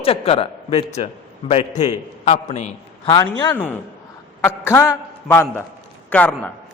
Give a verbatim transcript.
ਚੱਕਰ ਵਿੱਚ ਬੈਠੇ ਆਪਣੀ ਹਾਨੀਆਂ ਨੂੰ ਅੱਖਾਂ ਬੰਦ ਕਰਨ